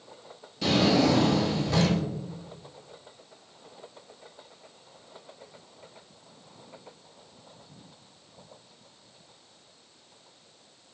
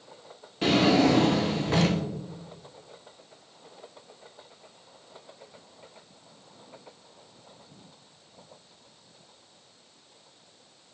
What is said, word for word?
(no speech)